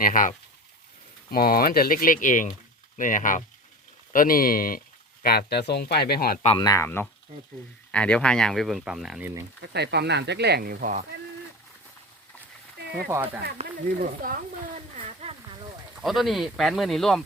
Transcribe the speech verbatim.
เนี่ยครับหมอมันจะเล็กๆเองนี่นะครับตัวนี้กาดจะส่งไฟไปหอดปั๊มน้ำเนาะอ่าเดี๋ยวพายางไปเบิ่งปั๊มน้ำนิดนึงใส่ปั๊มน้ำจักแรงนี่พอไม่พอจ้ะนี่บ่สองหมื่นหาท่านหาร้อยอ๋อตัวนี้แปดหมื่นนี่รวม